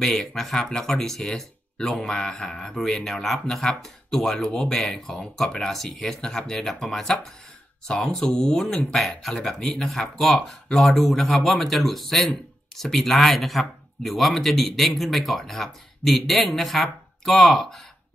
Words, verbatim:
เบรกนะครับแล้วก็รีเทสลงมาหาบริเวณแนวรับนะครับตัว lower band ของกรอบเวลา สี่เอช นะครับในระดับประมาณสักสองพันสิบแปดอะไรแบบนี้นะครับก็รอดูนะครับว่ามันจะหลุดเส้นสปีดไลน์นะครับหรือว่ามันจะดีดเด้งขึ้นไปก่อนนะครับดีดเด้งนะครับก็